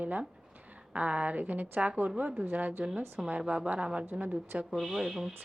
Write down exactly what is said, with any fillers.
নিলাম। আর এখানে চা করব দুজনের জন্য, সুমাইয়ের বাবা আর আমার জন্য দুধ চা করব এবং